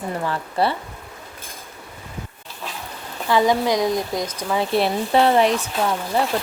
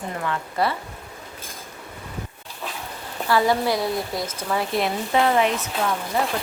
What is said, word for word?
మా అక్క అల్లం వెల్లుల్లి పేస్ట్ మనకి ఎంత రైస్ కావాలో ఒక